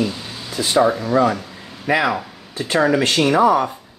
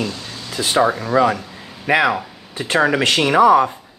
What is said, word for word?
to start and run. Now, to turn the machine off,